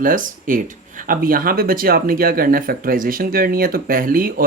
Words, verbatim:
Plus eight. अब यहाँ पे बच्चे आपने क्या करना है, फैक्टराइजेशन करनी है। तो पहली और